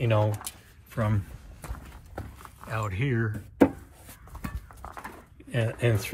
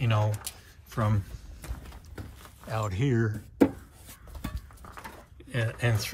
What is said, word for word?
you know, from out here and, and